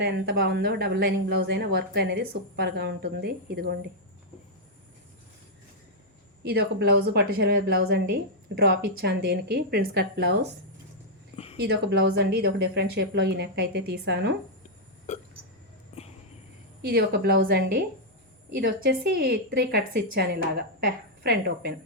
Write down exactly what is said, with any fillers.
ఎంత బాగుందో double lining blouse అయినా వర్క్ అనేది సూపర్గా ఉంటుంది. ఇదిగోండి ఇది ఒక బ్లౌజ్ పట్టు చీర మీద బ్లౌజ్ అండి, డ్రాప్ ఇచ్చాను దీనికి ప్రిన్స్ కట్ బ్లౌజ్. ఇది ఒక బ్లౌజ్ అండి, ఇది ఒక డిఫరెంట్ షేప్లో ఈ నెక్ అయితే తీసాను. ఇది ఒక బ్లౌజ్ అండి, ఇది వచ్చేసి త్రీ కట్స్ ఇచ్చాను ఇలాగా ఫ్రంట్ ఓపెన్.